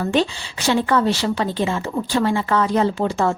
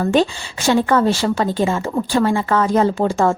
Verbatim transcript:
ఉంది. క్షణికావేశం పనికిరాదు. ముఖ్యమైన కార్యాలు పూర్తవుతాయి.